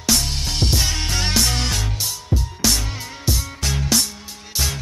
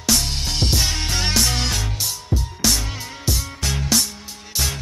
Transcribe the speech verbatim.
(no speech)